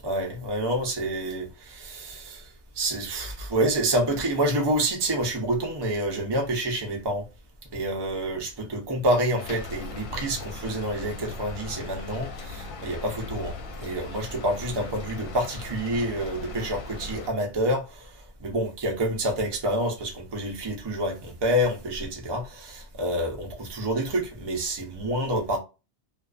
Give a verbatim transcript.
Ouais, ouais, non, c'est. C'est ouais, c'est c'est un peu triste. Moi, je le vois aussi, tu sais, moi je suis breton, mais euh, j'aime bien pêcher chez mes parents. Et euh, je peux te comparer en fait les, les prises qu'on faisait dans les années quatre-vingt-dix et maintenant, il n'y a pas photo, hein. Et euh, moi, je te parle juste d'un point de vue de particulier, euh, de pêcheur côtier amateur, mais bon, qui a quand même une certaine expérience parce qu'on posait le filet tous les jours avec mon père, on pêchait, et cetera. Euh, on trouve toujours des trucs, mais c'est moindre par